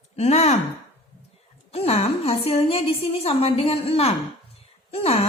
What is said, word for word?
enam. enam hasilnya di sini sama dengan enam. enam